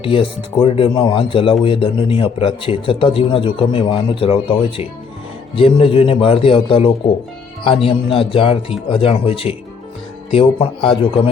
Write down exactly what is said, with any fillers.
TS કોરિડોરમાં વાહન ચલાવવું એ દંડનીય અપરાધ છે, છતાં જીવના જોખમે વાહનો ચલાવતા હોય છે, જેમને જોઈને બહારથી આવતા લોકો આ નિયમના જાણથી અજાણ હોય છે. તેઓ પણ આ જોખમે